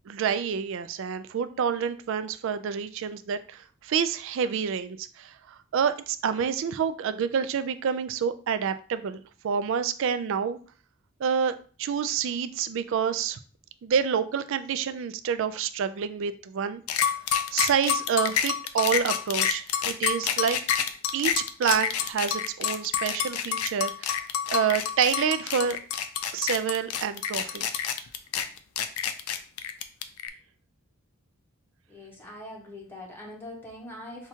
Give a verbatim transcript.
dry areas and food tolerant ones for the regions that face heavy rains. Uh, it's amazing how agriculture becoming so adaptable. Farmers can now uh, choose seeds because their local condition instead of struggling with one size uh, fit all approach. It is like each plant has its own special feature uh, tailored for several and profit. Yes, I agree that another thing I